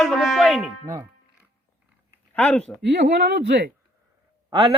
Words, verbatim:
કોઈ નહીં. સારું છે એ હોનાનું જ છે.